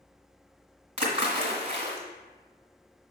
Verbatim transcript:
(no speech)